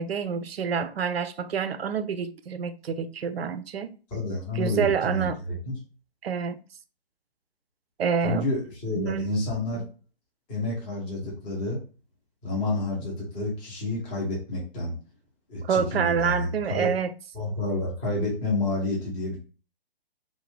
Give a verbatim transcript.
Değil mi? Bir şeyler paylaşmak, yani anı biriktirmek gerekiyor bence. Tabii, anı Güzel biriktirmek anı. gerekir. Evet. Eee Çünkü şey Hı var, hı. insanlar emek harcadıkları, zaman harcadıkları kişiyi kaybetmekten e, çekinirler Korkarlar, yani. değil mi? Kay, Evet. korkarlar. Kaybetme maliyeti diye bir